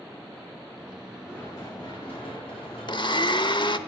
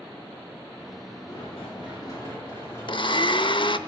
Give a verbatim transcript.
(no speech)